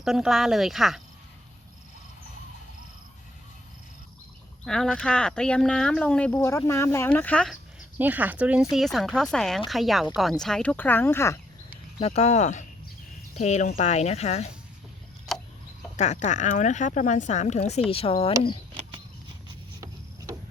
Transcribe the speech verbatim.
ต้นกล้าเลยค่ะเอาละค่ะเตรียมน้ำลงในบัวรดน้ำแล้วนะคะนี่ค่ะจุลินทรีย์สังเคราะห์แสงเขย่าก่อนใช้ทุกครั้งค่ะแล้วก็เทลงไปนะคะกะกะเอานะคะประมาณ สามถึงสี่ ช้อน